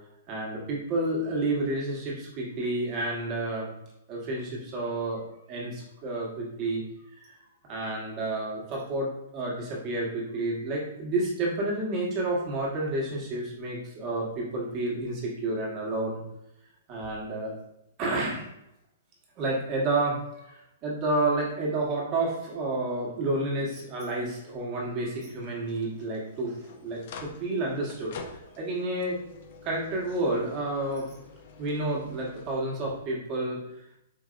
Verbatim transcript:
and people leave relationships quickly, and uh, uh, friendships are ends uh, quickly, and uh, support uh, disappear quickly. Like this temporary nature of modern relationships makes uh, people feel insecure and alone. And uh, like at the at the like at the heart of uh, loneliness uh, lies on one basic human need, like to like to feel understood. Like in a connected world, uh, we know like thousands of people